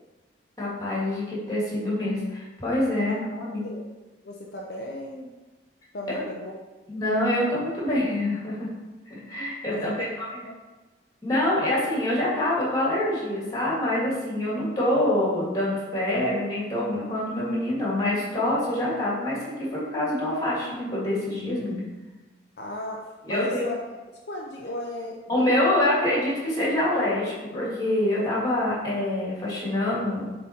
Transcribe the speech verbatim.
Capaz de que ter sido mesmo. Pois é. Não, amiga, você tá bem? Tua mãe pegou? Não, eu tô muito bem. Eu Mas também. amiga, Não, é assim, eu já tava com alergia, sabe? Mas assim, eu não tô dando febre, nem tô gripando meu menino, não. Mas tosse eu já tava. Mas isso aqui foi por causa de uma faxina que eu dei esses dias, menina. ah, Eu mas isso é alérgico ou é, de- ou é O meu, eu gripe? acredito que seja alérgico, porque eu tava é, faxinando.